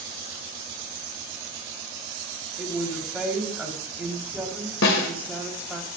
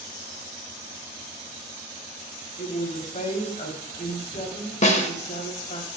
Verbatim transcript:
It was a phase of insatisfaction